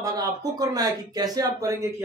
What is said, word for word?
भाग आपको करना है कि कैसे आप करेंगे कि